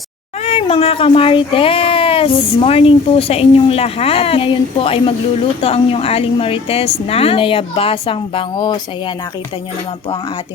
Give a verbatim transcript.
Mga kamarites, good morning po sa inyong lahat. At ngayon po ay magluluto ang inyong aling marites na binayabasang bangos. Ayan, nakita nyo naman po ang ating